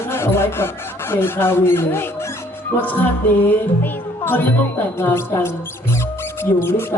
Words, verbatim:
เอาไว้กับเจคาวีว่าชาตินี้เขาจะต้องแต่งงานกันอยู่ด้วยกัน